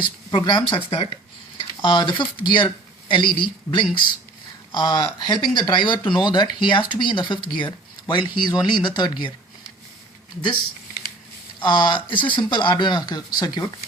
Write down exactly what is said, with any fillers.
programmed such that uh, the fifth gear L E D blinks, uh, helping the driver to know that he has to be in the fifth gear while he is only in the third gear. This uh, is a simple Arduino circuit.